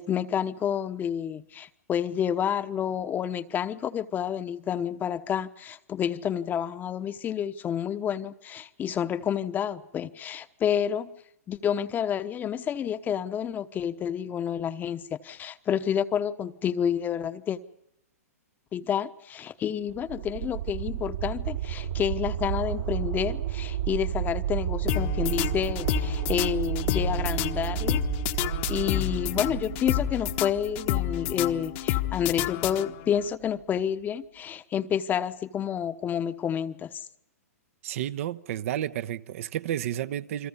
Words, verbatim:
mecánico donde puedes llevarlo o el mecánico que pueda venir también para acá, porque ellos también trabajan a domicilio y son muy buenos y son recomendados, pues. Pero yo me encargaría, yo me seguiría quedando en lo que te digo, en lo de la agencia, pero estoy de acuerdo contigo y de verdad que tienes capital y bueno, tienes lo que es importante, que es las ganas de emprender y de sacar este negocio, como quien dice, eh, de agrandarlo y bueno, yo pienso que nos puede ir bien, eh, Andrés, yo puedo- pienso que nos puede ir bien empezar así como, como me comentas. Sí, no, pues dale, perfecto. Es que precisamente yo